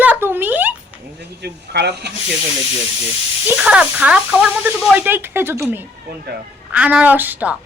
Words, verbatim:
তুমি কিছু খারাপ কিছু খেয়ে ফেলেছি আজকে। কি খারাপ? খারাপ খাওয়ার মধ্যে শুধু ওইটাই খেয়েছো তুমি। কোনটা? আনারসটা।